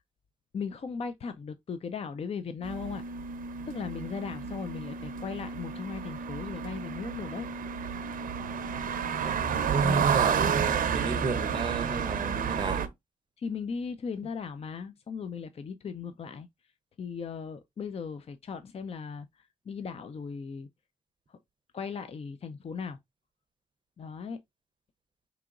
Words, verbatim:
Mình không bay thẳng được từ cái đảo đấy về Việt Nam ông ạ. Tức là mình ra đảo xong rồi mình lại phải quay lại một trong hai thành phố rồi bay về nước rồi đấy. Mình đi thuyền người ta hay là như thế nào? Thì mình đi thuyền ra đảo mà, xong rồi mình lại phải đi thuyền ngược lại. Thì ờ, bây giờ phải chọn xem là đi đảo rồi quay lại thành phố nào. Đấy.